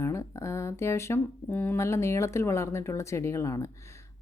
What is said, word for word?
ആണ്. അത്യാവശ്യം നല്ല നീളത്തിൽ വളർന്നിട്ടുള്ള ചെടികളാണ്.